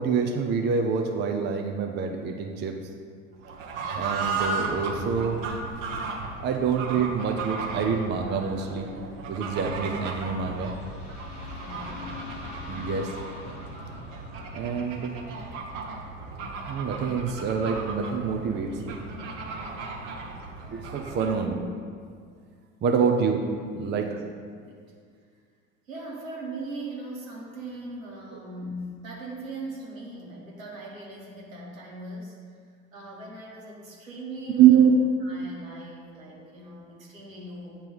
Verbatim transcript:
motivational video I watch while lying in my bed eating chips. And uh, also, I don't read much books. I read manga mostly, which is Japanese anime manga. Yes, and nothing is uh, like nothing motivates me. It's for fun only. What about you? Like, Yeah, for me, you know, something um, that influenced me like, without I realizing at that time was uh, when I was extremely low in my life, like, you know, extremely low.